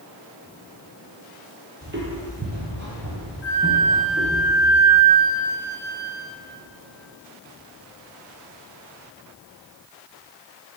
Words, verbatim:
(no speech)